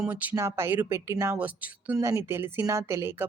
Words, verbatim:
వచ్చినా పైరు పెట్టినా వస్తుందని తెలిసినా తెలియక